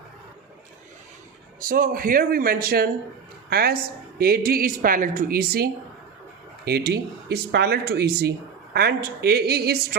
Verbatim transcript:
So here we mention as A D is parallel to E C, A D is parallel to E C and A E is